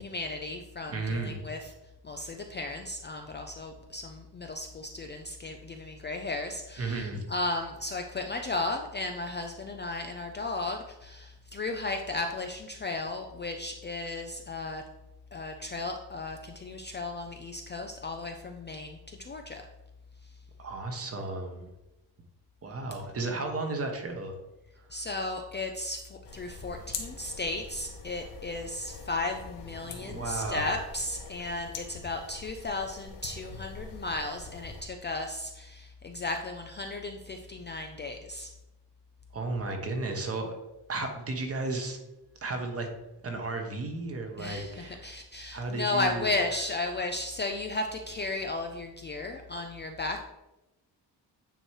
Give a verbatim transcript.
humanity from mm-hmm. dealing with mostly the parents, um, but also some middle school students gave, giving me gray hairs. Mm-hmm. Um, so I quit my job, and my husband and I and our dog through hiked the Appalachian Trail, which is a, a trail, a continuous trail along the East Coast, all the way from Maine to Georgia. Awesome! Wow. Is it how long is that trail? So it's f- through fourteen states. It is five million wow. steps, and it's about two thousand two hundred miles, and it took us exactly one hundred fifty-nine days. Oh my goodness. So how did you guys have like an R V or like how did no, you... I wish, I wish. So you have to carry all of your gear on your back